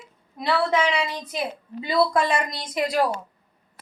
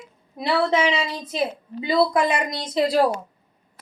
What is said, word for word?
નવ દાણાની છે, બ્લુ કલરની છે. જો